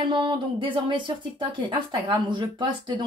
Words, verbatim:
Donc désormais sur TikTok et Instagram où je poste donc